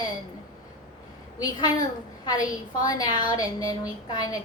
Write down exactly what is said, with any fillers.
and we kind of had a falling out, and then we kind of